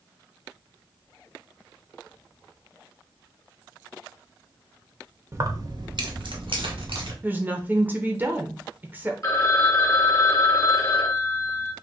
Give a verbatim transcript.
There's nothing to be done except...